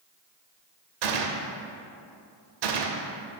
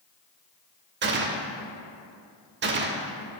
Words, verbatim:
(no speech)